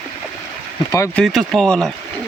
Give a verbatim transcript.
pipe तर इथंच पोवाला